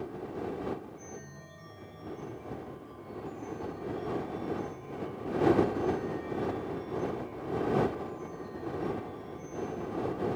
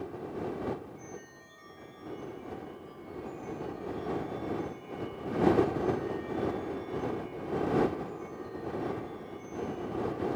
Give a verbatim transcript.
(no speech)